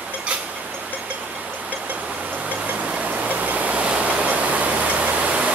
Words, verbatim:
(no speech)